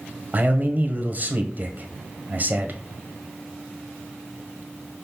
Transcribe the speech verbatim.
"I only need a little sleep, Dick," I said.